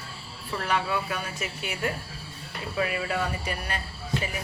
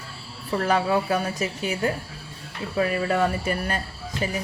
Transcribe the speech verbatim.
ഫുള്ളകമൊക്കെ ഒന്ന് ചെക്ക് ചെയ്ത് ഇപ്പോഴിവിടെ വന്നിട്ട് തന്നെ ശല്യം